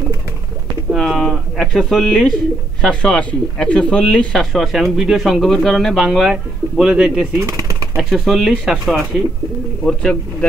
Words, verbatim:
একশো চল্লিশ সাতশো আশি একশো চল্লিশ সাতশো আশি আমি ভিডিও সংক্ষেপের কারণে বাংলায় বলে যাইতেছি। একশো চল্লিশ সাতশো আশি ওর চোখ